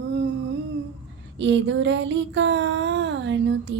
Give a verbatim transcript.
ಎದುರಲಿ ಕಾಣುತ್ತಿ